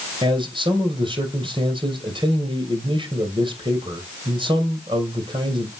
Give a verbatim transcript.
as some of the circumstances attending the ignition of this paper and some of the kinds of